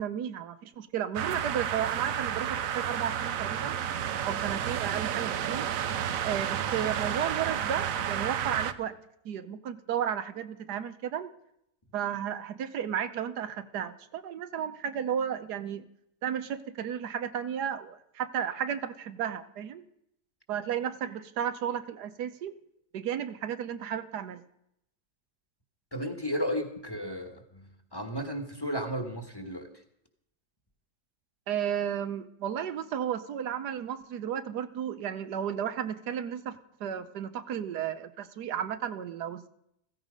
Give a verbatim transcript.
تنمّيها ما فيش مشكلة، من غير ما تدرس هو أنا عارفة إن الدراسة بتحتاج أربع سنين تقريبًا أو سنتين أقل حاجة بكتير، آآ بس موضوع الوِرَش ده يعني وفّر عليك وقت كتير، ممكن تدوّر على حاجات بتتعمل كده، فه هتفرق معاك لو أنت أخدتها، تشتغل مثلًا حاجة اللي هو يعني تعمل shift career لحاجة تانية، حتى حاجة أنت بتحبها فاهم؟ فهتلاقي نفْسك بتشتغل شغلك الأساسي بجانب الحاجات اللي أنت حابب تعملها. طَب أنتِ إيه رأيِك عامةً في سوق العمل المصري دلوقتي؟ آمم، والله بُص هو سوق العمل المصري دلوقتي برضه يعني لو لو إحنا بنتكلم لسه في في نطاق ال التسويق عامةً وال والص